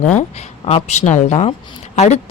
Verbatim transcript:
Optional தான். அடுத்து